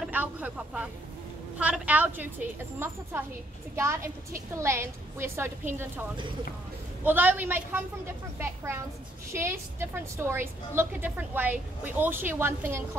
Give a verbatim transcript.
of our kaupapa, part of our duty as matatahi to guard and protect the land we are so dependent on. Although we may come from different backgrounds, share different stories, look a different way, we all share one thing in common.